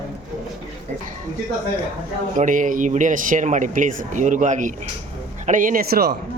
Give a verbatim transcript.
ನೋಡಿ, ಈ ವಿಡಿಯೋನ ಶೇರ್ ಮಾಡಿ ಪ್ಲೀಸ್, ಇವ್ರಿಗೂ ಆಗಿ. ಅಣ್ಣ ಏನು ಹೆಸರು?